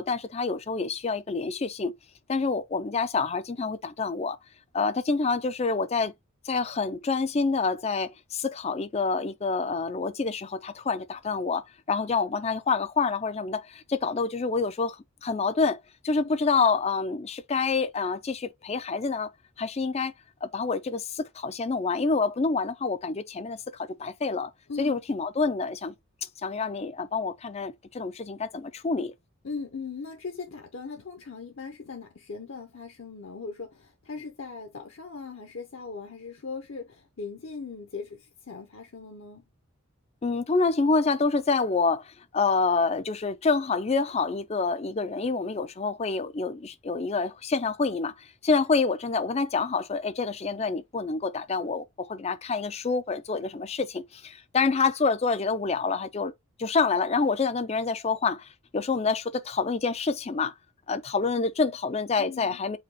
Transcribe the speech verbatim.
但是它有时候也需要一个连续性。但是我我们家小孩经常会打断我，呃，他经常就是我在在很专心的在思考一个一个呃逻辑的时候，他突然就打断我，然后让我帮他画个画啦或者什么的，这搞得我就是我有时候很很矛盾，就是不知道嗯是该呃继续陪孩子呢，还是应该呃把我这个思考先弄完，因为我要不弄完的话，我感觉前面的思考就白费了，所以有时候挺矛盾的，想想让你呃帮我看看这种事情该怎么处理。嗯嗯，那这些打断它通常一般是在哪个时间段发生呢？或者说它是在早上啊，还是下午啊，还是说是临近截止之前发生的呢？嗯，通常情况下都是在我，呃，就是正好约好一个一个人，因为我们有时候会有有有一个线上会议嘛，线上会议我正在我跟他讲好说，哎，这个时间段你不能够打断我，我会给他看一个书或者做一个什么事情，但是他做着做着觉得无聊了，他就就上来了，然后我正在跟别人在说话，有时候我们在说的讨论一件事情嘛，呃，讨论的正讨论在在还没